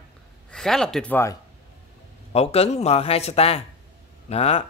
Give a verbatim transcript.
khá là tuyệt vời. Ổ cứng M hai SATA. Đó.